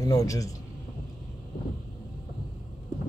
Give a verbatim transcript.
You know, just